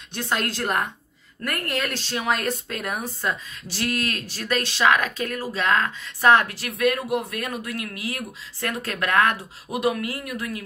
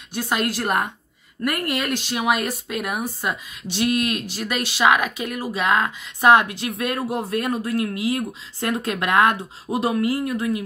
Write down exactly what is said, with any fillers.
de sair de lá. Nem eles tinham a esperança de, de deixar aquele lugar, sabe? De ver o governo do inimigo sendo quebrado, o domínio do inimigo